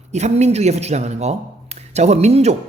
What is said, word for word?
이 삼민주의에서 주장하는 거. 자, 우선 민족.